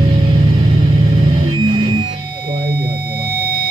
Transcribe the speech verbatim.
(no speech)